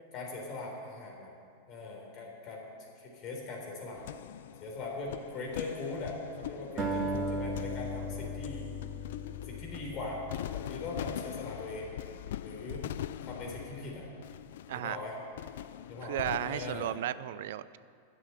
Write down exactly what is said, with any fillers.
การเสียสละนะฮะเอ่อการการเคสการเสียสละเสียสละเพื่อ greater good อ่ะเรียกว่า greater good ใช่ไหมในการทำสิ่งที่สิ่งที่ดีกว่าหรือต้องเสียสละตัวเองหรือทำในสิ่งที่ผิดอ่ะอ่าฮะเพื่อให้ส่วนรวมได้ผลประโยชน์